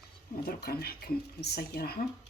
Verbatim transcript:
دركا نحكم نصيرها.